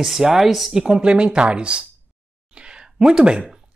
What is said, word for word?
essenciais e complementares. Muito bem,